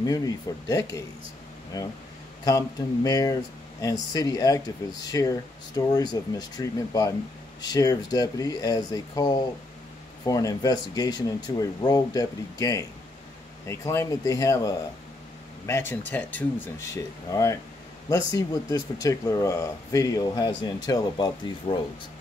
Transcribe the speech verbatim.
community for decades. You know, Compton mayors and city activists share stories of mistreatment by sheriff's deputy as they call for an investigation into a rogue deputy gang. They claim that they have a uh, matching tattoos and shit. All right, let's see what this particular uh, video has to entail about these rogues.